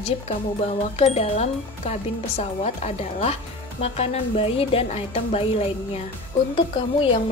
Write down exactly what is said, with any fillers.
wajib kamu bawa ke dalam kabin pesawat adalah makanan bayi dan item bayi lainnya. Untuk kamu yang